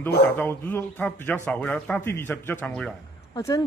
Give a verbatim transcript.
都会打招呼，只是说他比较少回来，他弟弟才比较常回来。哦，真的。